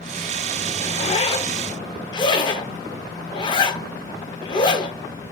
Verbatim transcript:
(no speech)